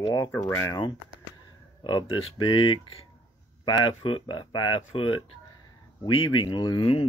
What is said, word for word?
walk around of this big five foot by five foot weaving loom